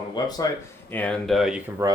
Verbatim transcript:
on the website, and uh, you can browse